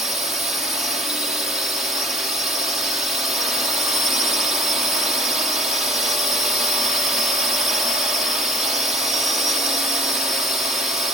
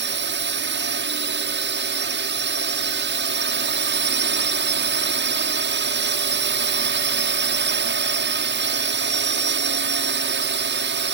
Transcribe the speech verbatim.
(no speech)